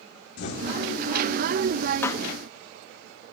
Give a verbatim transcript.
Bye.